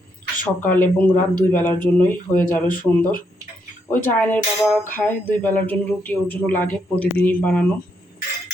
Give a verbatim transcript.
সকাল এবং রাত দুই বেলার জন্যই হয়ে যাবে সুন্দর। ওই যে আয়নের বাবা খায় দুই বেলার জন্য রুটি, ওর জন্য লাগে প্রতিদিনই বানানো।